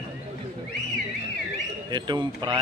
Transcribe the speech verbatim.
ഏറ്റവും പ്രായ